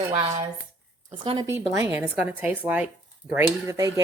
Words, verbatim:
Otherwise, it's going to be bland. It's going to taste like gravy that they gave